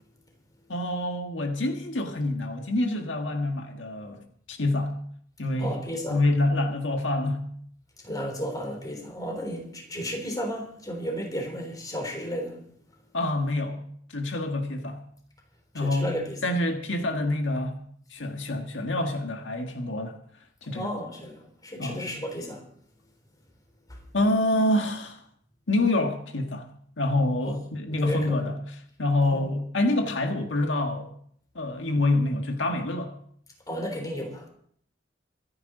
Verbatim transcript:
哦，我今天就很简单，我今天是在外面买的披萨，因哦，为因为披萨，懒懒得做饭了。懒得做饭的披萨。哦，那你只只吃披萨吗？就有没有点什么小食之类的？啊，没有，只吃了个披萨，然只吃了个披萨。后但是披萨的那个选选选料选的还挺多的，就这样。哦，是是吃的是啊，什么披萨？嗯，New York 披萨，然后哦，那那个纽约客。风格的，然哦后哎那个牌子我不知道，呃，英国有没有，就达美乐。哦，那肯定有的。